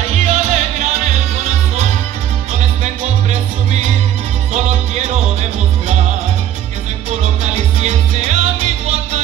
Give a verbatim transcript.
Y alegrar el corazón, no les vengo a presumir, solo quiero demostrar que soy puro caliciense.